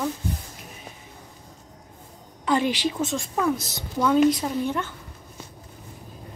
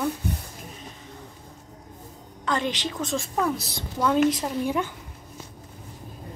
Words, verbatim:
A reșit cu suspans. Oamenii s-ar mira.